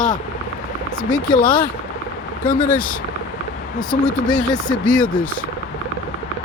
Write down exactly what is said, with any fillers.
Se bem que lá, câmeras não são muito bem recebidas.